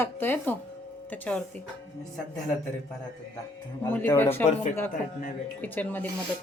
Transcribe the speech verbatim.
टाकतोय तो त्याच्यावरती सध्याला तरी परत मुलीपेक्षा मुलगा खूप किचन मध्ये मदत